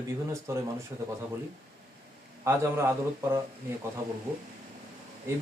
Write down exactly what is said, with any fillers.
বিভিন্ন স্তরে মানুষের সাথে কথা বলি। আজ আমরা আদালত পাড়া নিয়ে কথা বলবো।